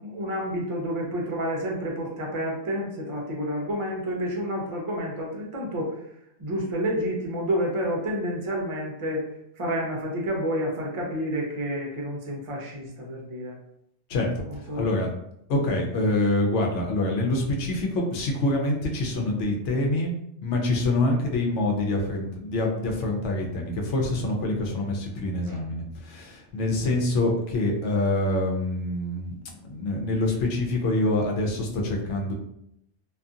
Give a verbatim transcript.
un ambito dove puoi trovare sempre porte aperte se tratti quell'argomento, invece un altro argomento altrettanto giusto e legittimo dove però tendenzialmente farai una fatica boia a far capire che, che non sei un fascista, per dire. Certo, allora, ok, eh, guarda, allora, nello specifico sicuramente ci sono dei temi, ma ci sono anche dei modi di, affront- di, a- di affrontare i temi, che forse sono quelli che sono messi più in esame, nel senso che ehm, nello specifico io adesso sto cercando